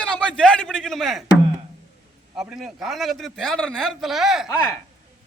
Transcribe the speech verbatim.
நான் போய் தேடி பிடிக்கணுமே அப்படின்னு கானகத்துக்கு தேடுற நேரத்துல